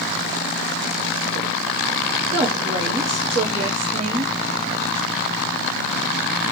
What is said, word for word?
So great, so listening.